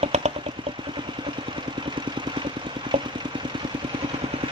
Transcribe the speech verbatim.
(no speech)